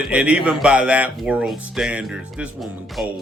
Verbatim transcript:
And even by that world standards, this woman cold.